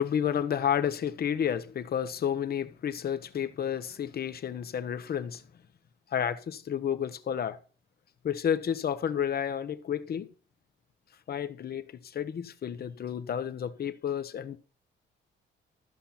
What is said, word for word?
would be one of the hardest hit areas because so many research papers, citations, and reference are accessed through Google Scholar. Researchers often rely on it quickly, find related studies, filter through thousands of papers, and